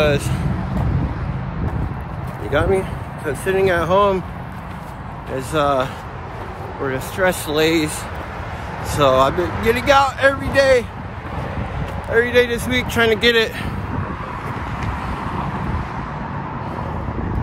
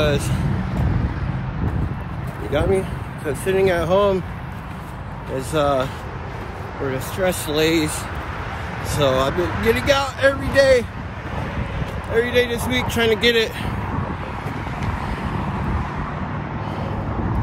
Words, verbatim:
You got me? So sitting at home is uh we're a stress laze. So I've been getting out every day. Every day this week trying to get it.